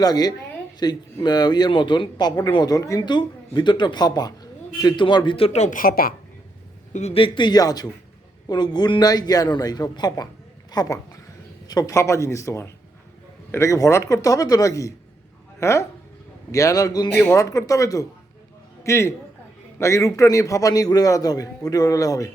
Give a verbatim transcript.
লাগে সেই ইয়ের মতন, পাপড়ের মতন, কিন্তু ভিতরটা ফাঁপা। সেই তোমার ভিতরটাও ফাঁপা, শুধু দেখতেই যা আছো, কোনো গুণ নাই, জ্ঞানও নাই, সব ফাঁপা ফাঁপা, সব ফাঁপা জিনিস তোমার। এটাকে ভরাট করতে হবে তো নাকি? হ্যাঁ, জ্ঞান আর গুণ দিয়ে ভরাট করতে হবে তো, কি নাকি রূপটা নিয়ে ফাঁপা নিয়ে ঘুরে বেড়াতে হবে, ঘুরে বেড়ালে হবে?